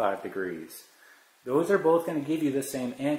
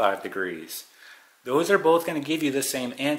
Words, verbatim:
five degrees. Those are both going to give you the same answer.